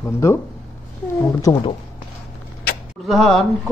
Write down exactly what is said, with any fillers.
Bentuk nomor cuma tuh perusahaan